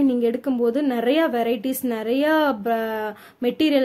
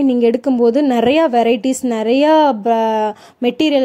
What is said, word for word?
நீங்க எடுக்கும்போது நிறைய வெரைட்டிஸ் நிறைய மெட்டீரியல்